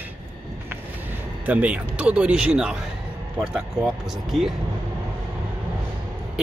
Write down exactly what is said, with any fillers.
Também, ó, todo original. Porta-copos aqui.